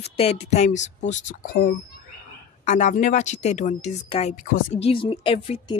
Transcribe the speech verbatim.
third time is supposed to come, and I've never cheated on this guy because he gives me everything